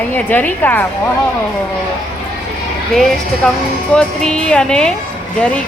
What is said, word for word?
અહીંયા જરીકામ, ઓહો બેસ્ટ કંકોત્રી અને જરી